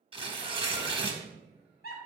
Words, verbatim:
(no speech)